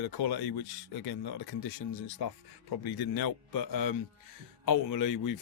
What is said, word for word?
The quality, which again, a lot of the conditions and stuff probably didn't help, but um, ultimately we've